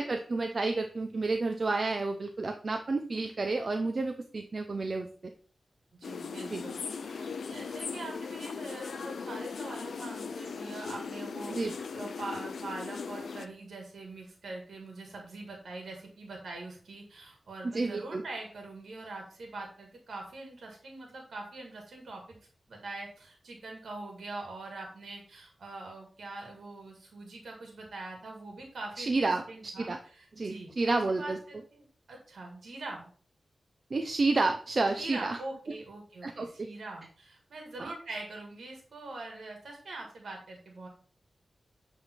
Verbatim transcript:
करती हूँ, मैं ट्राई करती हूँ कि मेरे घर जो आया है वो बिल्कुल अपनापन फ़ील करे और मुझे भी कुछ सीखने को मिले उससे। जी, जी। बिल्कुल। जैसे कि आपने मेरे अ, मतलब सारे सवालों का आंसर दिया, आपने वो जी, अ, पा पालक और कढ़ी जैसे मिक्स करके मुझे सब्ज़ी बताई, रेसिपी बताई उसकी, और मैं जी, ज़रूर बिल्कुल। ट्राई करूँगी। और आपसे बात करके काफ़ी इंटरेस्टिंग, मतलब काफ़ी इंटरेस्टिंग टॉपिक्स बताए। चिकन का हो गया, और आपने अ, क्या वो सूजी का कुछ बताया था, वो भी काफ़ी शीरा, इंटरेस्टिंग था। शीरा। जी, जी, शीरा आपसे बोलते हैं बात उसको। करके अच्छा, जीरा? नहीं, शीरा, श शीरा, शीरा। ओके, ओके, ओके, ओके, शीरा। मैं ज़रूर हाँ। ट्राई करूँगी इसको, और सच में आपसे बात करके बहुत